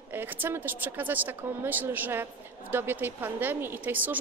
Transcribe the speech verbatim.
Chcemy też przekazać taką myśl, że w dobie tej pandemii i tej służby